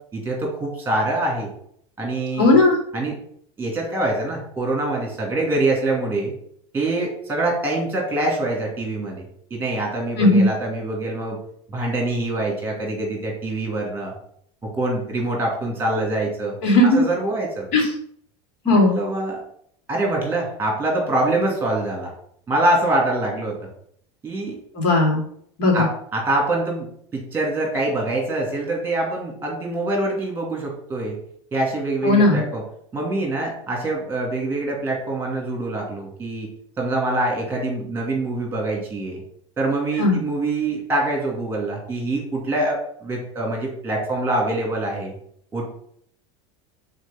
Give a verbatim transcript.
इथे तर खूप सारं आहे हो आणि ना. आणि याच्यात काय व्हायचं ना, कोरोनामध्ये सगळे घरी असल्यामुळे ते सगळा टाईमचा क्लॅश व्हायचा टीव्हीमध्ये, की नाही आता मी हं, बघेल, हं. आता मी बघेल. मग भांडणीही व्हायच्या कधी-कधी त्या टीव्हीवरनं. मग कोण रिमोट आपटून चाललं जायचं, असं सर्व व्हायचं. हो. म्हटलं मग अरे म्हटलं आपला तर प्रॉब्लेमच सॉल्व्ह झाला. मला असं वाटायला लागलं होतं, की वाह! आ बघा. आता आपण तर पिक्चर जर काही बघायचं असेल, तर ते आपण अगदी मोबाईलवरतीही बघू शकतोय. हे असे हो वेगवेगळे ना. प्लॅटफॉर्म. मग मी ना अशा अ, वेगवेगळ्या प्लॅटफॉर्मांना जोडू लागलो, की समजा मला एखादी नवीन मूव्ही बघायची आहे. तर मग मी ती हां. मूव्ही टाकायचो Googleला, की ही कुठल्या वेब म्हणजे प्लॅटफॉर्मला अवेलेबल आहे. ओ